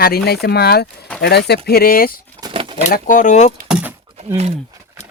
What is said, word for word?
আর ইনাইছে মাল, এটা হচ্ছে ফ্রেশ, এটা করুক